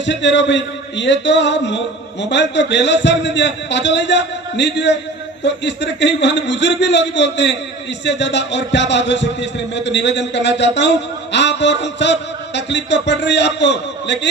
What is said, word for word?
तेरो भाई ये तो आप मो, मोबाइल तो कैलाश साहब ने दिया, पाचो ले जा, नहीं दिया। तो इस तरह कई बुजुर्ग भी लोग बोलते हैं, इससे ज्यादा और क्या बात हो सकती है। इसलिए मैं तो निवेदन करना चाहता हूँ, आप और हम सब तकलीफ तो पड़ रही है आपको, लेकिन